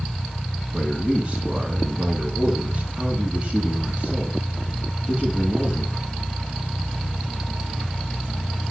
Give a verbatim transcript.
By release, Squire, and by your orders, I'll do the shooting myself. Which of them ordered?